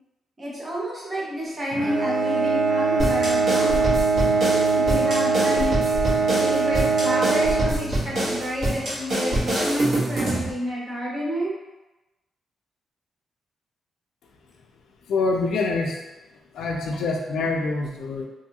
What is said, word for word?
It's almost like designing a living calendar. Do you have any favorite flowers from each category that you would recommend for a beginner gardener? For beginners, I'd suggest marigolds or